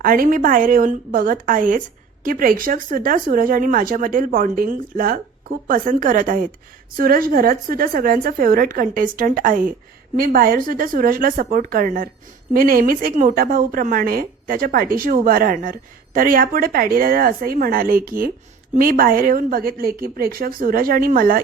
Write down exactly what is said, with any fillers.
आणि मी बाहेर येऊन बघत आहेच की प्रेक्षक सुद्धा सूरज आणि माझ्यामधील बॉन्डिंगला खूप पसंत करत आहेत. सूरज घरात सुद्धा सगळ्यांचा फेवरेट कंटेस्टंट आहे. मी बाहेर सुद्धा सूरजला सपोर्ट करणार. मी नेहमीच एक मोठा भाऊ प्रमाणे त्याच्या पाठीशी उभा राहणार. तर यापुढे पॅडी दादा असंही म्हणाले की मी बाहेर येऊन बघितले की प्रेक्षक सूरज आणि मला